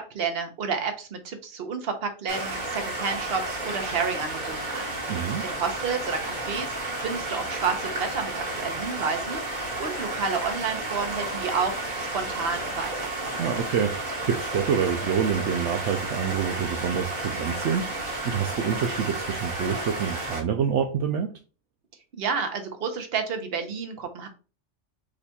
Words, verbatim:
Pläne oder Apps mit Tipps zu Unverpacktläden, Secondhand-Shops oder Sharing-Angeboten an. Mhm. In Hostels oder Cafés findest du auch schwarze Bretter mit aktuellen Hinweisen und lokale Online-Foren helfen dir auch spontan weiter. Ah, okay. Gibt es Städte oder Regionen, in denen nachhaltige Angebote besonders präsent sind? Und hast du Unterschiede zwischen größeren und kleineren Orten bemerkt? Ja, also große Städte wie Berlin, Kopenhagen